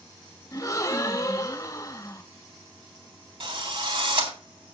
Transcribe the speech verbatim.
(no speech)